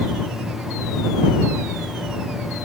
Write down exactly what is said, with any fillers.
(no speech)